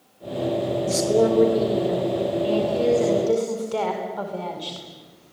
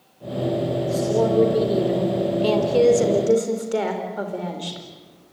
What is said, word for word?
The storm would be even, and his and Odysseus' death avenged.